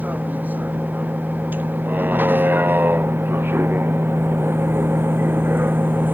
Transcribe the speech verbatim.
(no speech)